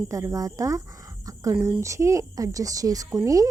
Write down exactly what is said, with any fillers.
తర్వాత అక్కడ నుంచి అడ్జస్ట్ చేసుకుని